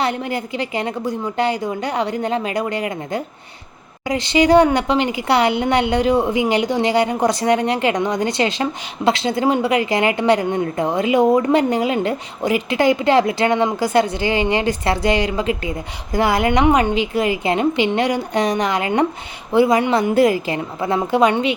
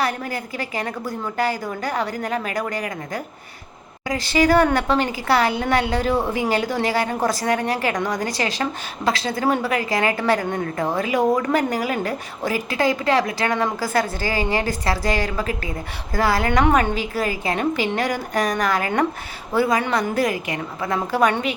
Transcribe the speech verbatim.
കാല് മര്യാദയ്ക്ക് വെക്കാനൊക്കെ ബുദ്ധിമുട്ടായതുകൊണ്ട് അവർ ഇന്നലെ അമ്മയുടെ കൂടെ കിടന്നത്. ബ്രഷ് ചെയ്ത് വന്നപ്പം എനിക്ക് കാലിന് നല്ലൊരു വിങ്ങൽ തോന്നിയ കാരണം കുറച്ച് നേരം ഞാൻ കിടന്നു. അതിനുശേഷം ഭക്ഷണത്തിന് മുൻപ് കഴിക്കാനായിട്ട് മരുന്നുണ്ട് കേട്ടോ. ഒരു ലോഡ് മരുന്നുകളുണ്ട്. ഒരു എട്ട് ടൈപ്പ് ടാബ്ലറ്റാണ് നമുക്ക് സർജറി കഴിഞ്ഞ് ഡിസ്ചാർജ് ആയി വരുമ്പോൾ കിട്ടിയത്. ഒരു നാലെണ്ണം വൺ വീക്ക് കഴിക്കാനും പിന്നെ ഒരു നാലെണ്ണം ഒരു വൺ മന്ത് കഴിക്കാനും. അപ്പോൾ നമുക്ക് വൺ വീക്ക്